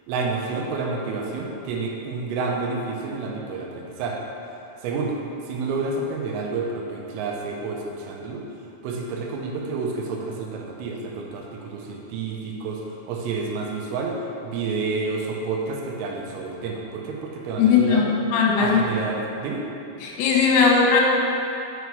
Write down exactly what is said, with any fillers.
La emoción o la motivación tiene un gran beneficio en el ámbito del aprendizaje. Segundo, si no logras aprender algo de pronto en clase o escuchándolo, pues sí te recomiendo que busques otras alternativas, de pronto artículos científicos o si eres más visual, videos o podcasts que te hablen sobre el tema. ¿Por qué? Porque te van Y a si me ayudar a generar... Dime. y si me aburro